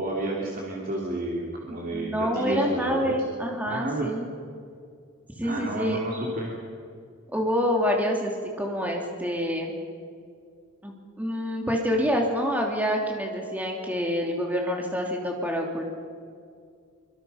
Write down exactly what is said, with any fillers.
¿O había avistamientos de como de No, platillos eran naves, voladores? ajá, Ah, sí. Sí, ah, sí, no, no, sí. no supe. Hubo varios, así como este, mm, pues teorías, ¿no? Había quienes decían que el gobierno lo estaba haciendo para ocultar